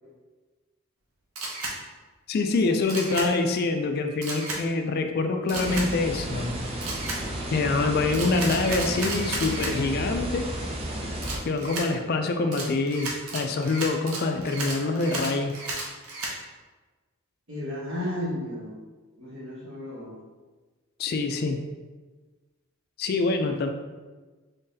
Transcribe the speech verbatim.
Sí, sí, eso es lo que estaba diciendo, que al final eh, recuerdo claramente eso, que ah, va en una nave así súper gigante, que van como al espacio a combatir a esos locos para exterminarlos de raíz. Y duran años. Imagino eso. Sí, sí. Sí, bueno, ta-